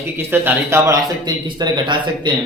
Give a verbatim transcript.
की किस तरह तारीख पर आ सकते हैं, किस तरह घटा सकते हैं।